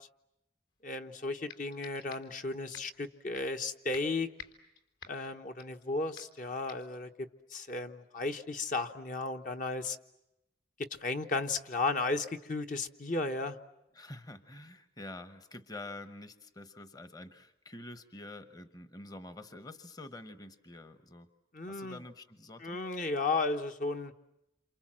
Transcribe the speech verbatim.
ähm, solche Dinge, dann 'n schönes Stück, äh, Steak, ähm, oder 'ne Wurst, ja. Also, da gibt's, ähm, reichlich Sachen, ja. Und dann als Getränk ganz klar 'n eisgekühltes Bier, ja. Ja, es gibt ja nichts Besseres als ein kühles Bier in im Sommer. Was was ist so dein Lieblingsbier so? Hast du da Hm, 'ne bestimmte Sorte? hm, ja, also so 'n